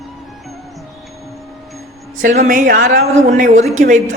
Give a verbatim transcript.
செல்வமே, யாராவது உன்னை ஒதுக்கி வைத்து